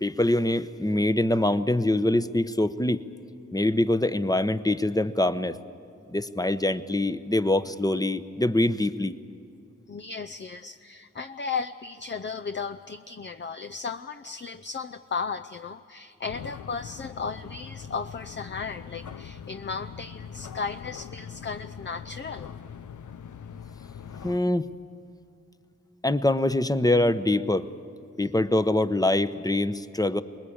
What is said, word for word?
People you ne- meet in the mountains usually speak softly, maybe because the environment teaches them calmness. They smile gently, they walk slowly, they breathe deeply. Yes, yes. And they help each other without thinking at all. If someone slips on the path, you know, another person always offers a hand. Like in mountains, kindness feels kind of natural. Hmm. And conversation there are deeper. People talk about life, dreams, struggle.